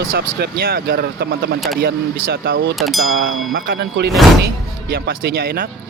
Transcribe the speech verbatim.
subscribe-nya agar teman-teman kalian bisa tahu tentang makanan kuliner ini yang pastinya enak.